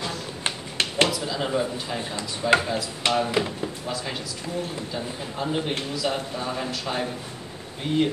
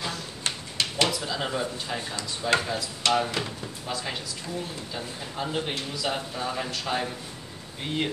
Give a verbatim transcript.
und es mit anderen Leuten teilen kann. Zum Beispiel also fragen, was kann ich jetzt tun? Dann können andere User da reinschreiben, wie